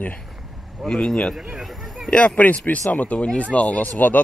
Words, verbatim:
Или нет? Я, в принципе, и сам этого не знал. У нас вода